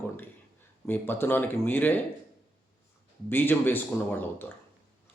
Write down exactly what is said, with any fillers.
మీ పతనానికి మీరే బీజం వేసుకున్న వాళ్ళు అవుతారు.